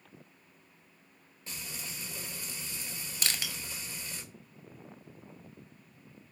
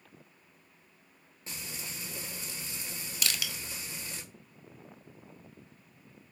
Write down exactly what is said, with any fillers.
(no speech)